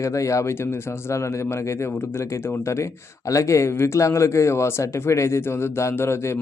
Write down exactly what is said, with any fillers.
కదా యాభై తొమ్మిది సంవత్సరాలు అనేది మనకైతే వృద్ధులకైతే ఉంటుంది. అలాగే వికలాంగులకి సర్టిఫికేట్ ఏదైతే ఉందో దాని ద్వారా అయితే